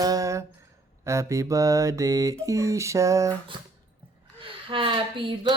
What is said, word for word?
Happy birthday, Isha. Happy birthday.